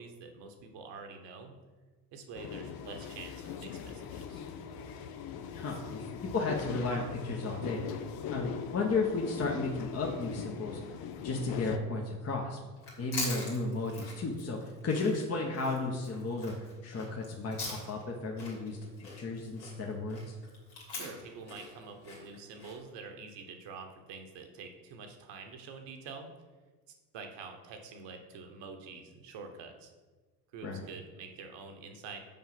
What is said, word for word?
that most people already know. This way, there's less chance of mixed messages. Huh. People had to rely on pictures all day. I wonder if we'd start making up new symbols just to get our points across. Maybe there are new emojis too. So, could you explain how new symbols or shortcuts might pop up if everyone used pictures instead of words? Sure, people might come up with new symbols that are easy to draw for things that take too much time to show in detail. It's like how texting led to emojis and shortcuts. Groups right. could make their own inside